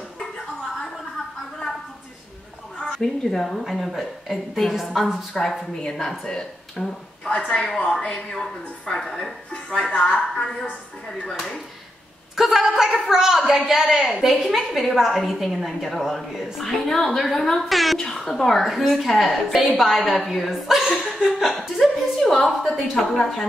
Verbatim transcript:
We didn't do that one. I know, but it, they uh-huh. just unsubscribed from me and that's it. Oh. But I tell you what, Amy Orgman's a Frodo, right there. Annie Hills is the Kelly Welly. Because I look like a frog, I get it. They can make a video about anything and then get a lot of views. I know, they're talking about chocolate bars. Who cares? They buy that views. Does it piss you off that they talk about Ken